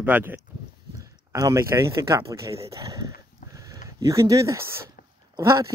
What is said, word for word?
budget. I don't make anything complicated. You can do this. A lot of people